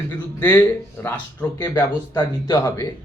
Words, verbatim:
বিরুদ্ধে রাষ্ট্রকে ব্যবস্থা নিতে হবে।